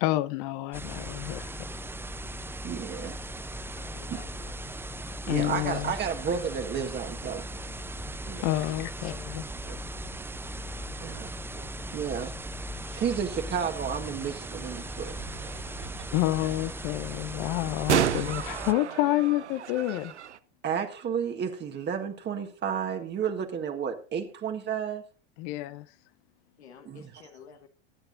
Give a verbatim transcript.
Oh, no, I never heard that. Yeah. Yeah, I got I Mm. got a brother that lives out in California. Yeah. Oh, okay. Yeah. He's in Chicago, I'm in Michigan, so Oh, okay. Wow. What time is it there? actually it's eleven twenty-five. You're looking at what, eight twenty-five? Yes. Yeah, I'm- it's Yeah. ten eleven.